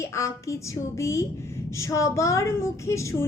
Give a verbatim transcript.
আঁকি ছবি সবার মুখে শুনি